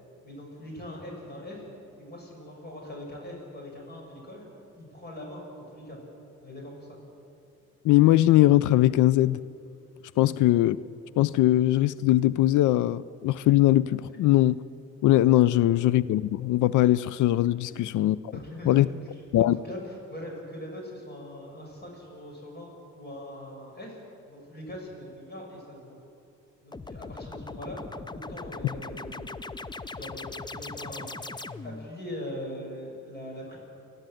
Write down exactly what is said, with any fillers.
Mais dans tous les cas, un F, c'est un F. Et moi, si mon enfant rentre avec un F ou avec un un à l'école, il prend la main dans tous les cas. On est d'accord pour ça? Mais imagine, il rentre avec un Z. Je pense que, je pense que je risque de le déposer à l'orphelinat le plus proche. Non, honnêt- non, je, je rigole. On va pas aller sur ce genre de discussion. On va rester. En tout cas, voilà, il faut que la note ce soit un, un cinq sur, sur vingt ou un, un F. Dans tous les cas, c'est peine de garde et ça se voit. Donc à partir de ce moment-là, autant euh, genre, euh, appuyer euh, la, la